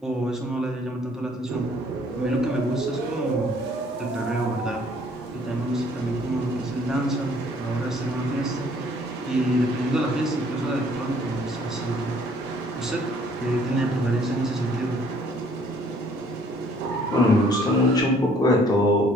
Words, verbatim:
o eso no le llama tanto la atención. A mí lo que me gusta es como el perreo, ¿verdad? Y también me gusta también como lo que es el danza a la hora de hacer una fiesta. Y dependiendo de la fiesta, incluso la de pronto, me gusta bastante. ¿Usted qué tiene preferencia en ese sentido? Bueno, me gusta mucho un poco de todo.